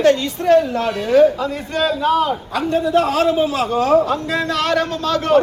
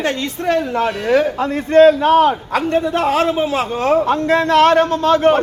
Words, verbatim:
Israel நாடு, அந்த Israel நாடு அங்கிருந்து ஆரம்பமாகும், அங்கிருந்து ஆரம்பமாகும்.